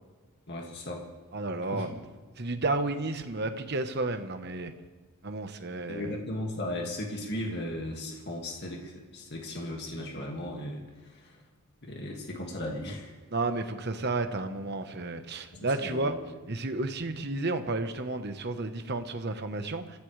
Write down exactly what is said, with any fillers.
Ouais, c'est ça. Oh là là, c'est du darwinisme appliqué à soi-même. Non mais, ah bon, C'est c'est. exactement ça. Et ceux qui suivent euh, se font sélec- sélectionner aussi naturellement. Et, et c'est comme ça la vie. Non mais il faut que ça s'arrête à un moment. En fait. C'est Là, tu ça. vois, et c'est aussi utilisé. On parlait justement des sources, des différentes sources d'information.